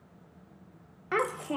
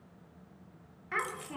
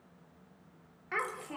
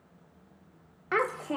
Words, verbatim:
Okay.